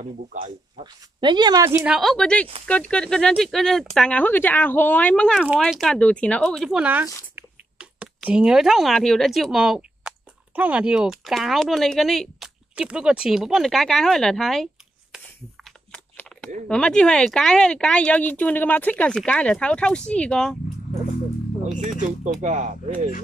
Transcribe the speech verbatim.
你冇計。你知嘛？田頭屋嗰啲嗰嗰嗰兩隻嗰隻大牙開嗰隻阿海掹下海，隔度田頭屋嗰啲款啊，成日去偷牙條都招募，偷牙條搞到你嗰啲接到個詞，幫你解解開嚟睇。我乜知佢係解解有意轉你個嘛，出嗰時解嚟偷偷師個。偷師做毒㗎，誒。